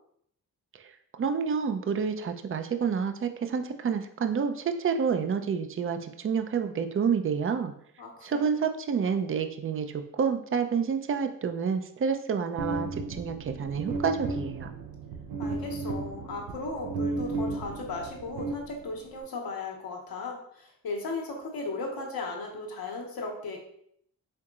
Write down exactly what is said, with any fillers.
그럼요. 물을 자주 마시거나 짧게 산책하는 습관도 실제로 에너지 유지와 집중력 회복에 도움이 돼요. 아, 그래? 수분 섭취는 뇌 기능에 좋고, 짧은 신체 활동은 스트레스 완화와 집중력 개선에 효과적이에요. 알겠어. 앞으로 물도 더 자주 마시고 산책도 신경 써봐야 할 것 같아. 일상에서 크게 노력하지 않아도 자연스럽게